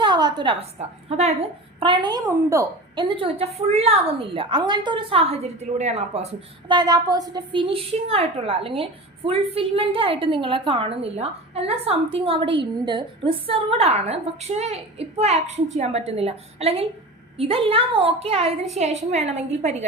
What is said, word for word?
ആവാത്തൊരവസ്ഥ. അതായത് പ്രണയമുണ്ടോ എന്ന് ചോദിച്ചാൽ ഫുള്ളാവുന്നില്ല. അങ്ങനത്തെ ഒരു സാഹചര്യത്തിലൂടെയാണ് ആ പേഴ്സൺ, അതായത് ആ പേഴ്സൻ്റെ ഫിനിഷിംഗ് ആയിട്ടുള്ള അല്ലെങ്കിൽ ഫുൾഫിൽമെൻ്റ് ആയിട്ട് നിങ്ങളെ കാണുന്നില്ല. എന്നാൽ സംതിങ് അവിടെ ഉണ്ട്, റിസർവ്ഡ് ആണ്, പക്ഷേ ഇപ്പോൾ ആക്ഷൻ ചെയ്യാൻ പറ്റുന്നില്ല. അല്ലെങ്കിൽ ഇതെല്ലാം ഓക്കെ ആയതിനു ശേഷം വേണമെങ്കിൽ പരിഗണിക്കാം.